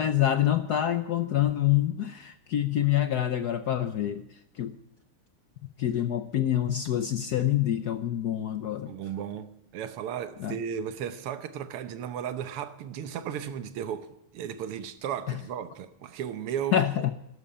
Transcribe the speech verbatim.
e não tá encontrando um que, que me agrade agora para ver. Que eu queria uma opinião sua, assim, se você me indica algum bom agora. Algum bom. Eu ia falar, Tá? se você só quer trocar de namorado rapidinho, só pra ver filme de terror, e aí depois a gente troca de volta, porque o meu